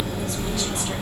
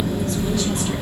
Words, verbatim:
is Winchester.